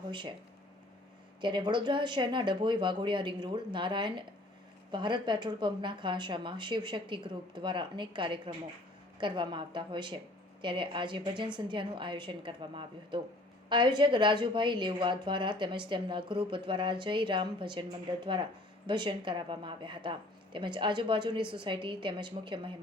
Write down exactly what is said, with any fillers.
હોય છે। ત્યારે વડોદરા શહેરના Dabhoi Waghodia ring road Narayan Bharat petrol પંપના ખાંચામાં Shivshakti group દ્વારા અનેક કાર્યક્રમો કરવામાં આવતા હોય છે। ત્યારે આજે ભજન સંધ્યાનું આયોજન કરવામાં આવ્યું હતું। આયોજક રાજુભાઈ લેવવા દ્વારા તેમજ તેમના ગ્રુપ દ્વારા જય રામ ભજન મંડળ દ્વારા ભજન કરાવવામાં આવ્યા હતા તેમજ આજુબાજુની સોસાયટી તેમજ મુખ્ય મહેમાન